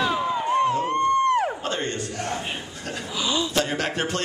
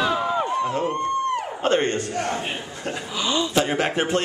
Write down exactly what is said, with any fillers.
I hope. Oh, there he is. Thought you were back there playing.